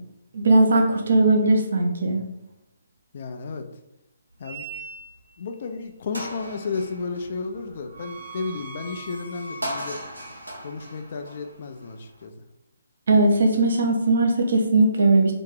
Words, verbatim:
Biraz daha kurtarılabilir sanki. Yani evet. Yani burada bir konuşma meselesi böyle şey olur da ben ne bileyim ben iş yerinden de biriyle konuşmayı tercih etmezdim açıkçası. Evet, seçme şansın varsa kesinlikle öyle bir